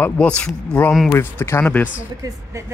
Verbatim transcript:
What's wrong with the cannabis? Well, because the, the